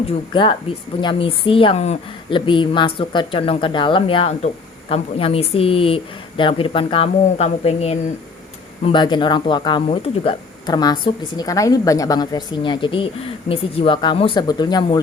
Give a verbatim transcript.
juga punya misi yang lebih masuk ke condong ke dalam ya, untuk kamu punya misi dalam kehidupan kamu, kamu pengen membahagiakan orang tua kamu, itu juga termasuk di sini karena ini banyak banget versinya. Jadi misi jiwa kamu sebetulnya mulia.